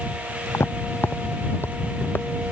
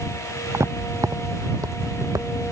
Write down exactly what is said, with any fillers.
(no speech)